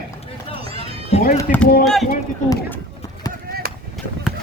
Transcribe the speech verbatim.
twenty-four twenty-two.